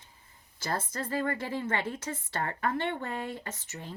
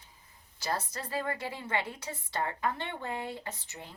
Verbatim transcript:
Just as they were getting ready to start on their way, a strange